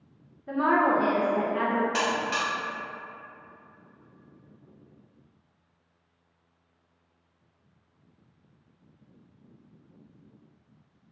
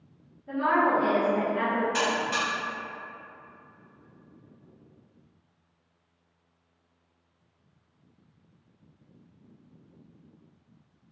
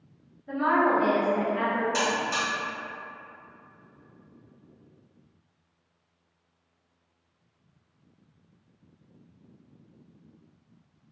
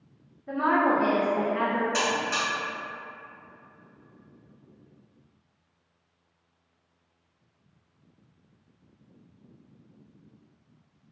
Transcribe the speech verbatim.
The marvel is that adver-